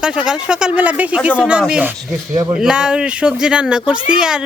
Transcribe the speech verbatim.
সকাল সকালবেলা বেশি কিছু না, আমি লাউ সবজি রান্না করছি আর